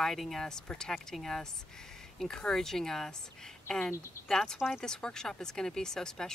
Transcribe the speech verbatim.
guiding us, protecting us, encouraging us, and that's why this workshop is going to be so special.